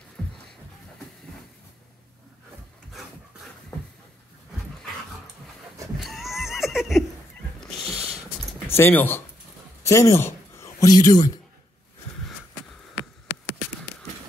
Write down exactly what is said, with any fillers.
Samuel, Samuel, what are you doing?